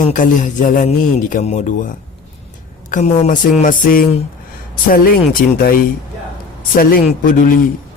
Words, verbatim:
yang kalian jalani di kamu dua. Kamu masing-masing saling cintai, saling peduli,